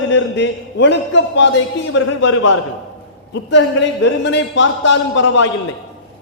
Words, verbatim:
இருந்து ஒழுக்க பாதைக்கு இவர்கள் வருவார்கள். புத்தகங்களை வெறுமனே பார்த்தாலும் பரவாயில்லை,